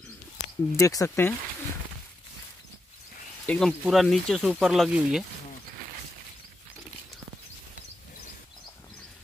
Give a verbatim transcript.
देख सकते हैं एकदम पूरा नीचे से ऊपर लगी हुई है।